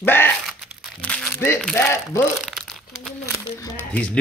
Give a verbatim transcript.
Bat. Big bat book. He's new.